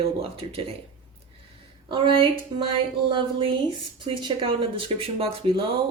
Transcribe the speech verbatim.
available after today. All right, my lovelies, please check out in the description box below